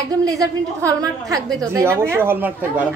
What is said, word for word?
একদম laser printed hallmark থাকবে তো, তাই না? অবশ্যই হলমার্ক থাকবে।